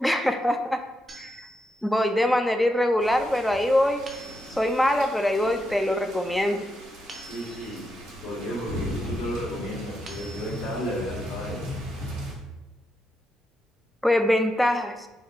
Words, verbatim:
Voy de manera irregular, pero ahí voy. Soy mala, pero ahí voy, te lo recomiendo. Sí, sí. ¿Por qué? Porque tú no lo recomiendas. Yo estaba en la verdad. Pues ventajas.